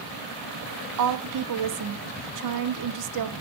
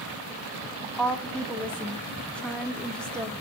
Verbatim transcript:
All the people listened, charmed and just don't